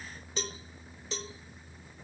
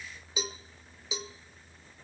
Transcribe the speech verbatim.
(no speech)